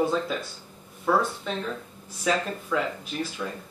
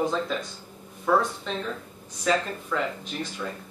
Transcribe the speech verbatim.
goes like this. First finger, second fret, G string,